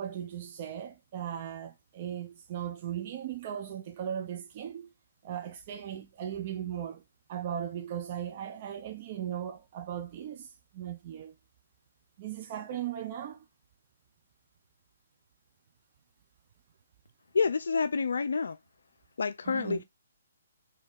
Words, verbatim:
what you just said, that it's not reading because of the color of the skin. Uh, explain me a little bit more about it, because I, I, I I didn't know about this, my dear. This is happening right now? Yeah, this is happening right now. Like Oh my, currently.